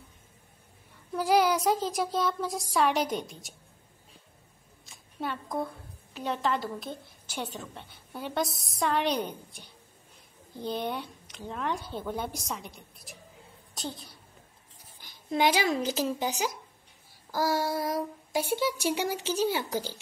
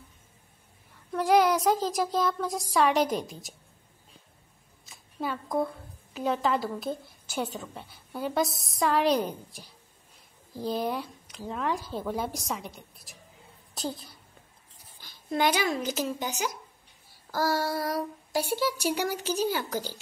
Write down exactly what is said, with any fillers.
मुझे ऐसा कीजिए कि आप मुझे साढ़े दे दीजिए, मैं आपको लौटा दूँगी छः सौ रुपये। मुझे बस साढ़े दे दीजिए, ये लाल ये गुलाबी साढ़े दे दीजिए। ठीक है मैडम, लेकिन पैसे आ, पैसे की आप चिंता मत कीजिए, मैं आपको दे